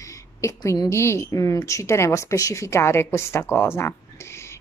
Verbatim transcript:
e quindi mh, ci tenevo a specificare questa cosa.